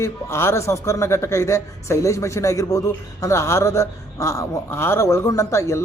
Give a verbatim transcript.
ಆಹಾರ ಸಂಸ್ಕರಣಾ ಘಟಕ ಇದೆ, ಸೈಲೇಜ್ ಮೆಷಿನ್ ಆಗಿರ್ಬೋದು, ಅಂದರೆ ಆಹಾರದ ಆಹಾರ ಒಳಗೊಂಡಂಥ ಎಲ್ಲ